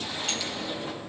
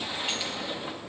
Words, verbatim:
(no speech)